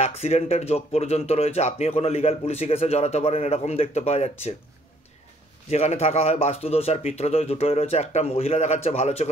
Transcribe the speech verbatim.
অ্যাক্সিডেন্টের যোগ পর্যন্ত রয়েছে। আপনিও কোনো লিগাল পুলিশি কেসে জড়াতে পারেন, এরকম দেখতে পাওয়া যাচ্ছে। যেখানে থাকা হয় বাস্তুদোষ আর পিতৃদোষ দুটোই রয়েছে। একটা মহিলা দেখাচ্ছে ভালো চোখে